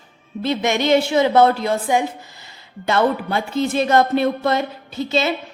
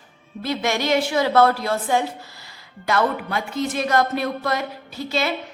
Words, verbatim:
Be very assure about your self, doubt मत कीजिएगा अपने ऊपर, ठीक है।